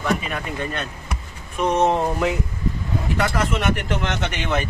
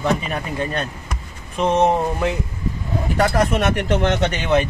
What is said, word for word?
Banti natin ganyan. So may itataas natin to mga ka-D I Y